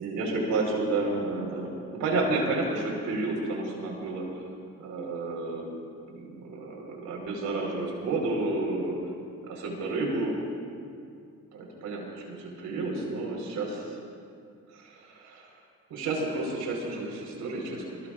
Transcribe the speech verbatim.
Я же плачу, да. Ну, понятно, понятно, что это появилось, потому что надо было э, обеззараживать воду, особенно рыбу. Это понятно, что это появилось, но сейчас, ну, сейчас это просто часть уже истории, часть культуры.